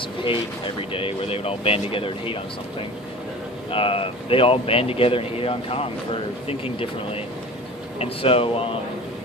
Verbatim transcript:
hate every day where they would all band together and hate on something. Uh, they all band together and hate on Tom for thinking differently. And so um,